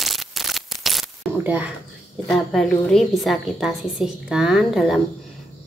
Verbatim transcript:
Udah kita baluri, bisa kita sisihkan dalam